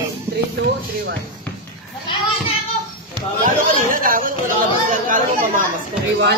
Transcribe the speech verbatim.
three two, three one. Lalo kanina, dapat walang labas. Kala mo mamamas ko. three one.